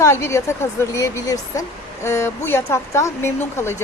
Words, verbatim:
güzel bir yatak hazırlayabilirsin. Bu yataktan memnun kalacağım.